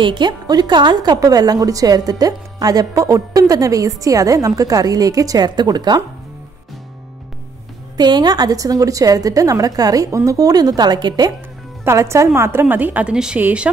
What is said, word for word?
ഇതിലേക്ക് ഒരു കാൽ കപ്പ് വെള്ളം കൂടി ചേർത്തിട്ട് അരപ്പ് ഒട്ടും തന്നെ വേസ്റ്റ് ചെയ്യാതെ നമുക്ക് കറിയിലേക്ക് ചേർത്ത് കൊടുക്കാം. തേങ്ങ അരച്ചതും കൂടി ചേർത്തിട്ട് നമ്മുടെ കറി ഒന്നുകൂടി ഒന്ന് തിളക്കട്ടെ. തിളച്ചാൽ മാത്രം മതി. അതിനുശേഷം